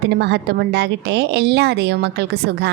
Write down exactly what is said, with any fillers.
ത്തിന് മഹത്വം ഉണ്ടാകട്ടെ. എല്ലാ ദൈവമക്കൾക്ക് സുഖം.